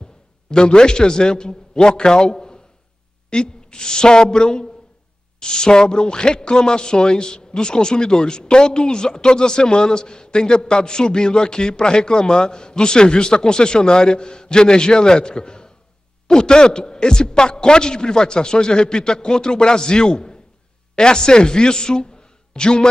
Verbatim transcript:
dando este exemplo local, e sobram, sobram reclamações dos consumidores. Todos, todas as semanas tem deputado subindo aqui para reclamar do serviço da concessionária de energia elétrica. Portanto, esse pacote de privatizações, eu repito, é contra o Brasil. É a serviço de uma